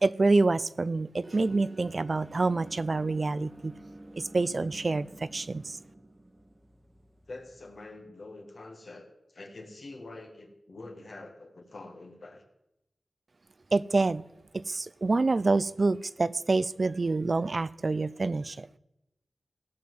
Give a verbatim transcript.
It really was for me. It made me think about how much of our reality is based on shared fictions. That's a mind blowing concept. I can see why it would have a profound impact. It did. It's one of those books that stays with you long after you finish it.